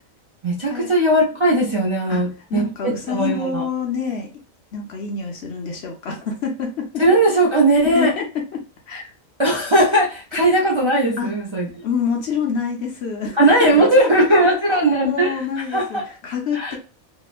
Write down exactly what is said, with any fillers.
めちゃくちゃ柔らかいですよね。ああ、の、なんかうさぎネットのような。もね、なんかいい匂いするんでしょうか。するんでしょうかね。嗅いだことないです、あ、そういう。うん、もちろんないです。あ、ない、もちろん、もちろんね。もうないです。嗅ぐって